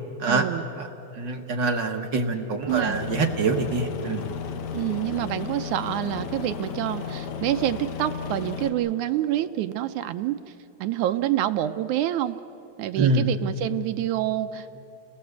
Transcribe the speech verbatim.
Đó, Ừm. ừm, cho nên là khi mình cũng, gọi là, dễ hiểu này kia, ừm. Ừm, nhưng mà bạn có sợ là cái việc mà cho bé xem TikTok và những cái reel ngắn riết thì nó sẽ ảnh ảnh hưởng đến não bộ của bé hông? Tại vì cái việc Ừm. mà xem video